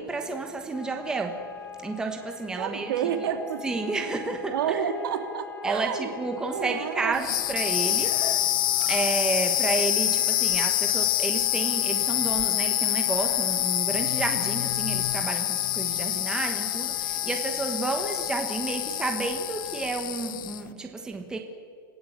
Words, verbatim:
pra ser um assassino de aluguel. Então, tipo assim, ela meio que... Sim. Ela, tipo, consegue casos pra ele. É, pra ele, tipo assim, as pessoas, eles têm, eles são donos, né? Eles têm um negócio, um, um grande jardim, assim, eles trabalham com essas coisas de jardinagem e tudo. E as pessoas vão nesse jardim meio que sabendo que é um, um tipo assim, ter